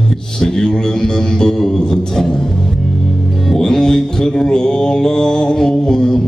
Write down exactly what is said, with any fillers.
You said you remember the time when we could roll on a whim.